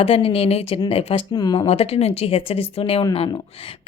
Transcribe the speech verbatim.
కాదని నేను చిన్న ఫస్ట్ మొదటి నుంచి హెచ్చరిస్తూనే ఉన్నాను.